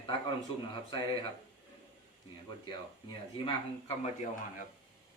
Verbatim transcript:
ตักเอาน้ำซุปนะครับใส่เลยครับเนี่ยก๋วยเตี๋ยวเนี่ยที่มาของคำว่าเตี๋ยวห่อนครับ